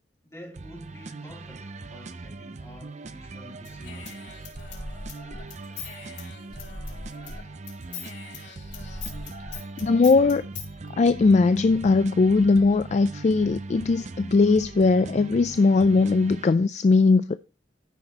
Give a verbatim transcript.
That would be perfect for checking our digital decisions. And uh, and The more I imagine Arku, the more I feel it is a place where every small moment becomes meaningful.